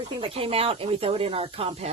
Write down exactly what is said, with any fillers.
Everything that came out, and we throw it in our compact.